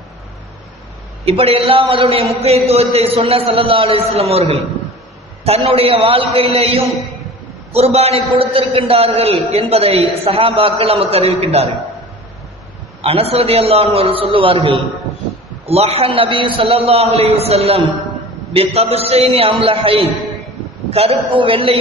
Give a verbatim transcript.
இப்படியெல்லாம் அதனுடைய முக்கியத்துவத்தை சொன்ன ஸல்லல்லாஹு அலைஹி வஸல்லம் அவர்கள் தன்னுடைய வாழ்க்கையிலேயும் குர்பானி கொடுத்திருக்கின்றார்கள் என்பதை சஹாபாக்கள் நமக்கு அறிவிக்கின்றார்கள். அனஸ் ரலியல்லாஹு அன்ஹு அவர்கள் சொல்லுவார்கள், லஹன் நபி ஸல்லல்லாஹு அலைஹி வஸல்லம் பிகப்ஷைனி அம்லஹைன், கருப்பு வெள்ளை